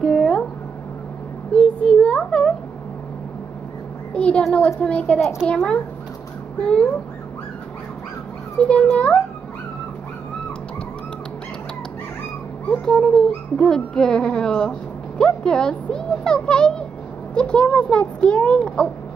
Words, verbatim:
Girl? Yes, you are. You don't know what to make of that camera? Hmm? You don't know? Hey, Kennedy. Good girl. Good girl. See, it's okay. The camera's not scary. Oh.